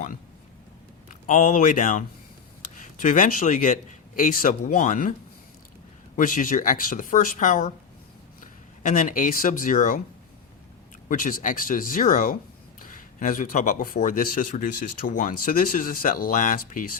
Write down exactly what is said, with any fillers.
one, all the way down, to eventually get a sub one, which is your x to the first power, and then a sub zero, which is x to zero, and as we've talked about before, this just reduces to one. So this is just that last piece